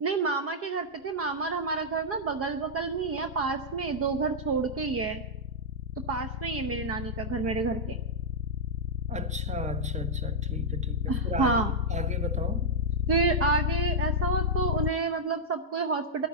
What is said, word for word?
नहीं, मामा के घर पे थे। मामा और हमारा घर ना बगल बगल में ही है, पास में, दो घर छोड़ के ही है। तो पास में ही है मेरी नानी का घर मेरे घर के। अच्छा अच्छा अच्छा, ठीक है ठीक है, फिर आगे हाँ। आगे बताओ। फिर आगे ऐसा हो तो उन्हें मतलब सबको हॉस्पिटल